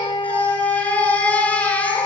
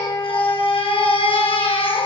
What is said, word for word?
(no speech)